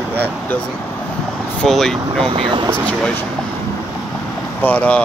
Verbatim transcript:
that doesn't fully know me or my situation. But, uh,